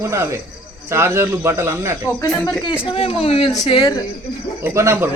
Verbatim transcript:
అవే చార్జర్లు బట్టలు అన్నీ ఒక నెంబర్ కి ఇష్టమేమో షేర్ ఒక నెంబర్